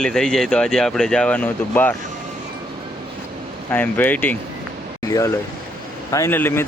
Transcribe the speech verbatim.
થઈ જાય તો આજે આપણે જવાનું હતું બહાર. આઈ એમ વેઇટિંગ. Hello finally